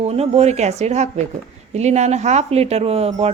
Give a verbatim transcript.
ಬೊರಿಕ್ acid ಹಾಕಬೇಕು. ಇಲ್ಲಿ ನಾನು ಹಾಫ್ ಲೀಟರ್ ಬಾಟ್